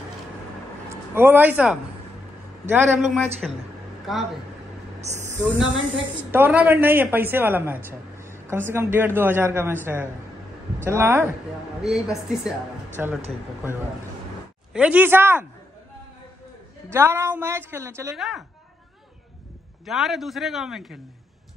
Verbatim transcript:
ओ भाई साहब, जा रहे हम लोग मैच खेलने। कहाँ पे? टूर्नामेंट है? टूर्नामेंट नहीं है, पैसे वाला मैच है। कम से कम डेढ़ दो हजार का मैच रहेगा। चलना है? अभी यही बस्ती से आ रहा। चलो ठीक है, कोई बात नहीं। ए जीसान, जा रहा हूँ मैच खेलने, चलेगा? जा रहे दूसरे गांव में खेलने।